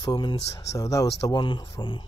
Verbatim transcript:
performance. So that was the one from